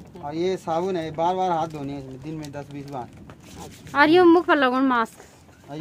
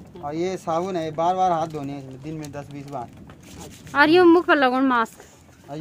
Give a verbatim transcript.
और ये साबुन है, बार बार हाथ धोने हैं दिन में दस बीस बार। और ये मुख पर लगाओ मास्क।